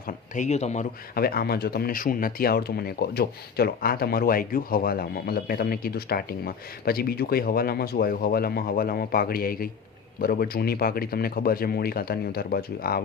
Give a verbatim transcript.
થઈ ગયું તમારું. હવે આમાં જો તમને શું નથી આવડતું મને કહો. જો ચલો આ તમારું આવી ગયું હવાલામાં, મતલબ મેં તમને કીધું સ્ટાર્ટિંગમાં. પછી બીજું કંઈ હવાલામાં શું આવ્યું? હવાલામાં હવાલામાં પાઘડી આવી ગઈ, બરાબર. જૂની પાઘડી તમને ખબર છે મૂડી ખાતાની ઉધાર બાજુ આ